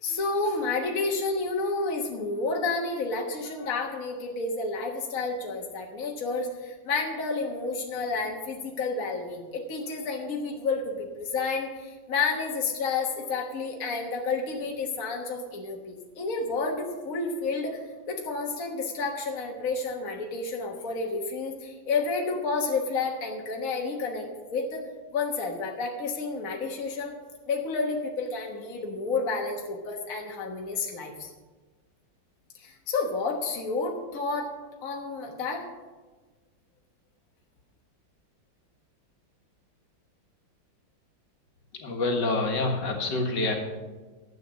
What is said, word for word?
So, meditation, you know, is more than a relaxation technique. It is a lifestyle choice that nurtures mental, emotional, and physical well being. It teaches the individual to be present, manage stress effectively, and the cultivate a sense of inner peace. In a world fulfilled with constant distraction and pressure, meditation offers a refuge, a way to pause, reflect, and connect, reconnect with oneself. By practicing meditation, regularly, people can lead more balanced, focused, and harmonious lives. So, what's your thought on that? Well, uh, yeah, absolutely.